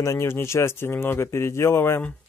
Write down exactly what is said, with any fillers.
На нижней части немного переделываем.